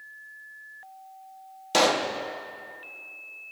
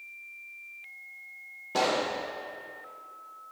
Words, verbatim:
(no speech)